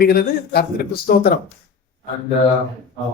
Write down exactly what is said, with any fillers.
கர்த்தருக்கு ஸ்தோத்திரம். And uh,